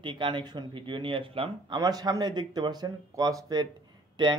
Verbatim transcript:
একটি connection video নিয়ে আসলাম। আমার সামনে দেখতে পাচ্ছেন কসফেট ট্যাঙ্ক